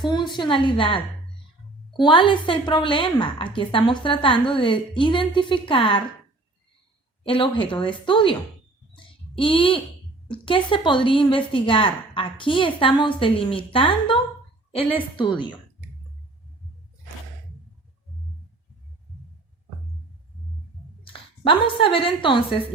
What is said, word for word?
funcionalidad. ¿Cuál es el problema? Aquí estamos tratando de identificar el objeto de estudio. ¿Y qué se podría investigar? Aquí estamos delimitando el estudio. Vamos a ver entonces